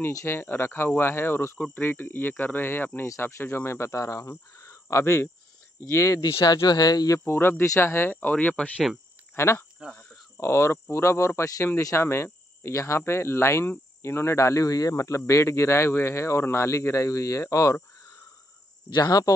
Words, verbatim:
नीचे रखा हुआ है और उसको ट्रीट ये कर रहे हैं अपने हिसाब से, जो मैं बता रहा हूँ। अभी ये दिशा जो है ये पूरब दिशा है और ये पश्चिम है ना, और पूरब और पश्चिम दिशा में यहाँ पे लाइन इन्होंने डाली हुई है, मतलब बेड गिराए हुए हैं और नाली गिराई हुई है। और जहाँ